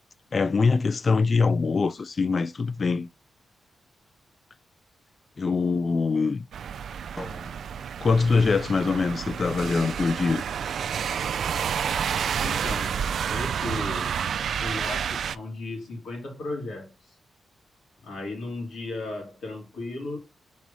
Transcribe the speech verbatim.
É ruim a questão de almoço, assim, mas tudo bem. Eu... Quantos projetos mais ou menos você está avaliando por dia? Então, hoje o lote são de cinquenta projetos. Aí num dia tranquilo,